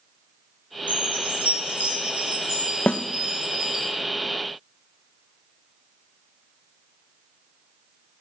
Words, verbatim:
(no speech)